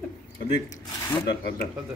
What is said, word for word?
اديك تفضل تفضل تفضل